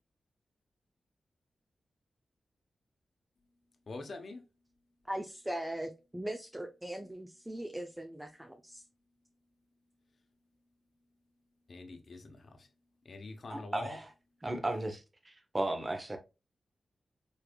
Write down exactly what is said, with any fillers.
What was that, Mia? I said, Mister Andy C is in the house. Andy is in the house. Andy, you climbing a wall? I'm, I'm just, well, I'm actually